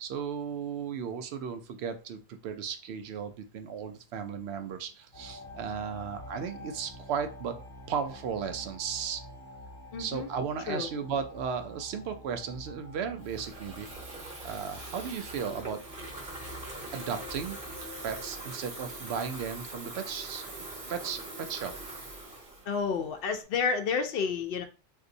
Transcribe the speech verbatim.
So you also don't forget to prepare the schedule between all the family members. Uh, I think it's quite but powerful lessons. So Mm-hmm. I want to ask True. you about uh, a simple questions, uh, very basic maybe. Uh, how do you feel about adopting pets instead of buying them from the pet sh- pet sh- pet shop? Oh, as there there's a you know